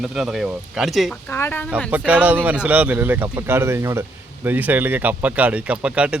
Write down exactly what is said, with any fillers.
എന്നറിയാവോ കാണിച്ചേ കപ്പക്കാടാന്ന് മനസ്സിലാവുന്നില്ല അല്ലേ? കപ്പക്കാട് ഇങ്ങോട്ട് ഈ സൈഡിലേക്ക് കപ്പക്കാട്. ഈ കപ്പക്കാട്ട്